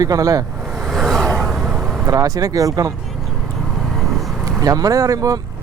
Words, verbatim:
ണല്ലേ റാഷിനെ കേൾക്കണം. നമ്മളെ പറയുമ്പോൾ